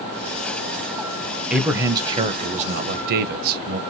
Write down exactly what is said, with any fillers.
Abraham's character was not like David's, more